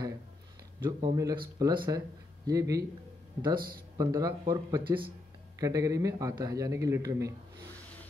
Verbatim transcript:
है। जो ओमनीलक्स प्लस है ये भी दस, पंद्रह और पच्चीस कैटेगरी में आता है, यानी कि लीटर में।